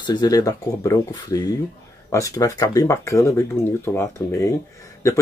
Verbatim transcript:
Ele é da cor branco frio. Acho que vai ficar bem bacana, bem bonito lá também. Depois